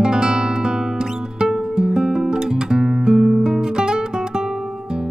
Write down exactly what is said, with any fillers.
(no speech)